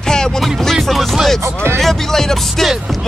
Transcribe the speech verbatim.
had when he bleed from his lips. He'll be laid up stiff.